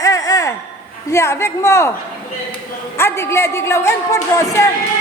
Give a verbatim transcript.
Eh, eh. Ja, avec moi. Ah, digle, digle, en por doce.